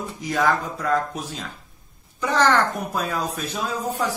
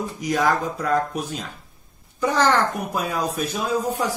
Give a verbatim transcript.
e água para cozinhar. Para acompanhar o feijão, eu vou fazer